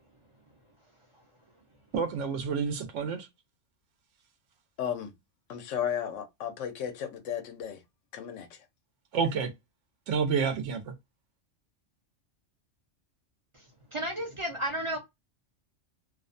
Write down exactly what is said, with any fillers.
Faulkner was really disappointed. Um, I'm sorry. I'll, I'll play catch up with that today. Coming at you. Okay. Then I'll be a happy camper. Can I just give, I don't know.